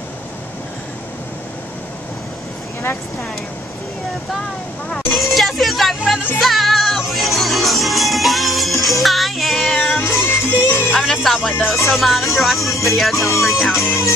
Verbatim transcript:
See you next time. See ya. Bye. Bye. Just who's driving by themselves. I am. I'm gonna stop like though. So mom, if you're watching this video, don't freak out.